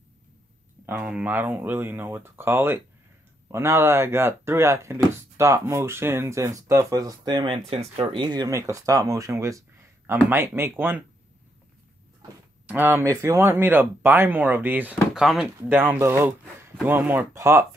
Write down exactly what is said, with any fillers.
Um, I don't really know what to call it. Well, now that I got three, I can do stop motions and stuff with them. And since they're easy to make a stop motion with, I might make one. Um, if you want me to buy more of these, comment down below. If you want more pop